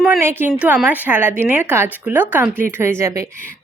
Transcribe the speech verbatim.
মনে কিন্তু আমার সারাদিনের কাজগুলো কমপ্লিট হয়ে যাবে।